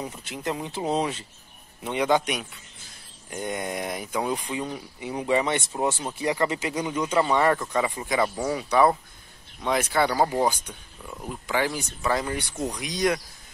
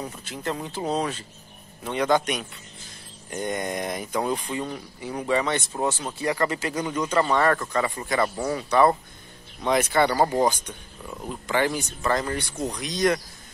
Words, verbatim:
tinta é muito longe, não ia dar tempo. É, então eu fui um, em um lugar mais próximo aqui e acabei pegando de outra marca. O cara falou que era bom e tal, mas cara, é uma bosta. O primer, primer escorria,